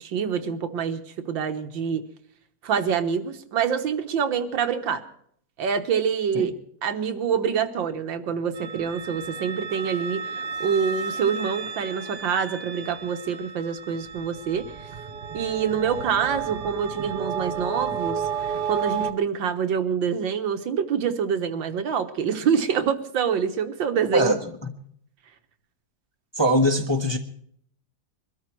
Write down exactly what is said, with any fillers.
eu tinha um pouco mais de dificuldade de fazer amigos, mas eu sempre tinha alguém para brincar. É aquele Sim. amigo obrigatório, né? Quando você é criança, você sempre tem ali o, o seu irmão que tá ali na sua casa para brincar com você, para fazer as coisas com você. E no meu caso, como eu tinha irmãos mais novos, quando a gente brincava de algum desenho, eu sempre podia ser o desenho mais legal, porque eles não tinham opção, eles tinham que ser o desenho. É, falando desse ponto de